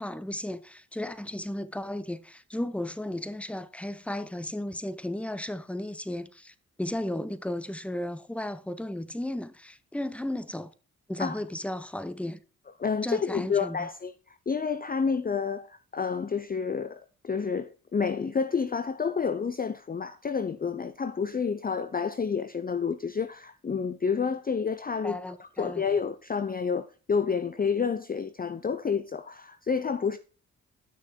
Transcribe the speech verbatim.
化路线，就是安全性会高一点。如果说你真的是要开发一条新路线，肯定要是和那些比较有那个就是户外活动有经验的，跟着他们的走，你才会比较好一点，嗯，这样才这个你不用安全嘛。担心，因为它那个，嗯，就是就是每一个地方它都会有路线图嘛，这个你不用担心，它不是一条完全野生的路，只是嗯，比如说这一个岔路，明白了，明白了。左边有，上面有，右边你可以任选一条，你都可以走，所以它不是。